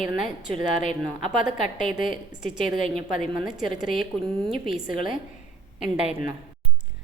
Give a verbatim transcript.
ഇരുന്ന ചുരിദാറായിരുന്നു. അപ്പോൾ അത് കട്ട് ചെയ്ത് സ്റ്റിച്ച് ചെയ്ത് കഴിഞ്ഞപ്പോൾ അതിൽ ചെറിയ ചെറിയ കുഞ്ഞു പീസുകൾ ഉണ്ടായിരുന്നു.